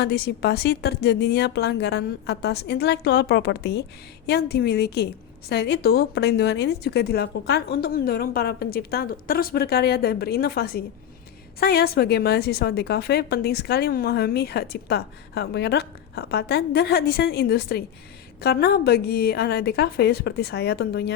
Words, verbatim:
antisipasi terjadinya pelanggaran atas intellectual property yang dimiliki. Selain itu, perlindungan ini juga dilakukan untuk mendorong para pencipta untuk terus berkarya dan berinovasi. Saya sebagai mahasiswa D K V penting sekali memahami hak cipta, hak merek, hak paten, dan hak desain industri. Karena bagi anak D K V seperti saya tentunya,